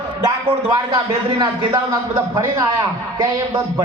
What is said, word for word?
ડાકોર, દ્વારકા, બેદરીનાથ, કેદારનાથ બધા ફરીને આયા કે એ